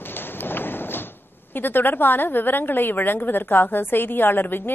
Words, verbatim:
இது தொடர்பான விவரங்களை வழங்குவதற்காக செய்தியாளர் விக்னேஷ்